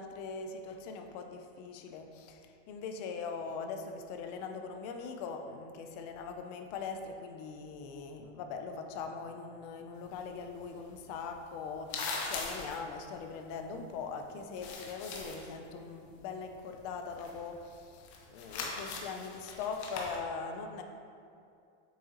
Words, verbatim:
altre situazioni un po' difficili. Invece ho, adesso mi sto riallenando con un mio amico che si allenava con me in palestra e quindi vabbè, lo facciamo in un, in un locale che ha lui con un sacco, ci alleniamo, sto riprendendo un po', anche se ti devo dire mi sento bella incordata dopo questi anni di stop, non è